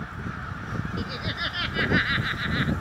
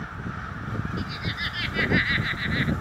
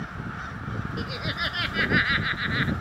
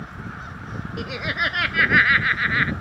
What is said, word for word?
(no speech)